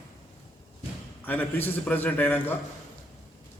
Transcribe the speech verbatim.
ఆయన PCC president అయినాక